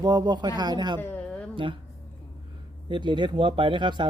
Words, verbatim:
บ่บ่ค่อยทายนะครับนะเฮ็ดเหรียญเฮ็ดหัวไปนะครับ